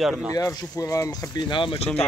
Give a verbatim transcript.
يا شوفوا راه مخبينها ماشي